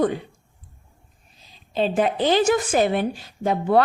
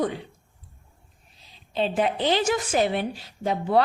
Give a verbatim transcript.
school. At the age of seven, the boy